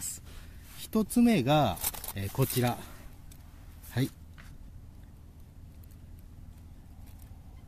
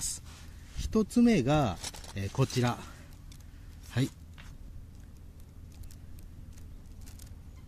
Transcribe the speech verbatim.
。一つ目が、えー、こちら。はい。